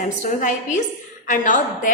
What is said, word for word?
limestone high piece, and now that